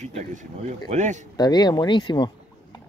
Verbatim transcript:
Que se movió. ¿Cuál es? Está bien, buenísimo.